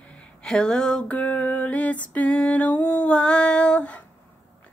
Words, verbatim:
Hello girl, it's been a while.